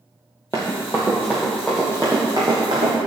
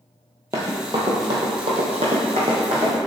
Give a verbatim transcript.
(no speech)